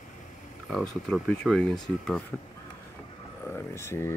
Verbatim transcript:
Also throw a picture where you can see perfect. Let me see.